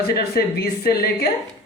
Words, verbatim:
capacitor से बीस से लेके